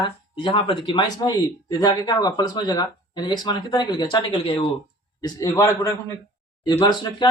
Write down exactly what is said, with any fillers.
यहाँ पर देखिए माइनस में है, इधर आके क्या होगा प्लस में हो जाएगा, यानी एक्स मान कितना निकल गया, चार निकल गया। वो इस एक बार गुणा करने एक बार उसने क्या